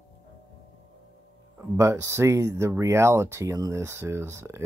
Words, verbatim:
But see, the reality in this is